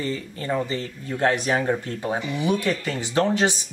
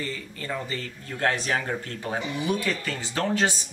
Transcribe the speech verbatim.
you know, the you guys younger people, and look at things. Don't just